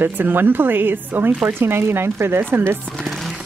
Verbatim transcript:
It's in one place. Only fourteen ninety-nine for this, and this